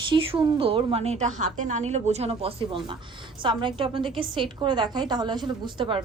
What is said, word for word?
কি সুন্দর, মানে এটা হাতে না নিলে বোঝানো পসিবল না। সো আমরা একটু আপনাদেরকে সেট করে দেখাই, তাহলে আসলে বুঝতে পারবেন।